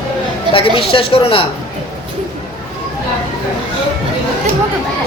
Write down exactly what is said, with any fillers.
তাকে বিশ্বাস করো না।